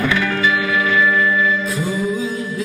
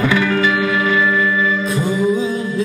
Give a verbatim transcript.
(no speech)